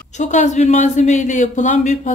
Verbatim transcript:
Çok az bir malzeme ile yapılan bir